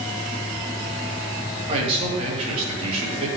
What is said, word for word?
Right, so I'm anxious that you should hit